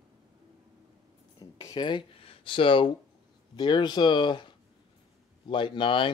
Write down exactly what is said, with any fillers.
Okay, so there's a light nine.